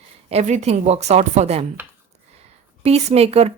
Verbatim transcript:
everything works out for them. Peacemaker